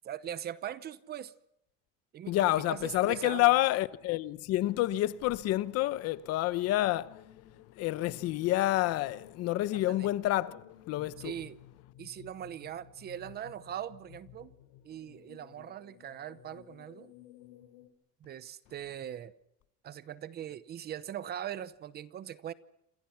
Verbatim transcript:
sea, le hacía panchos, pues. Ya, o sea, a pesar de que él daba el, el ciento diez por ciento, eh, todavía eh, recibía, no recibía un buen trato, ¿lo ves tú? Sí, y si lo maligueaba, si él andaba enojado, por ejemplo, y, y la morra le cagaba el palo con algo, este, hace cuenta que, y si él se enojaba y respondía en consecuencia,